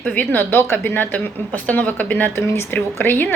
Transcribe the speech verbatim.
Відповідно до Кабінету, постанови Кабінету міністрів України